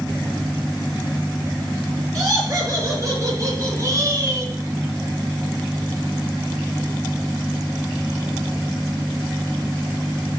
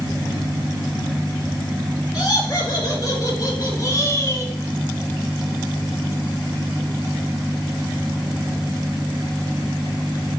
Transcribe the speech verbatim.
(no speech)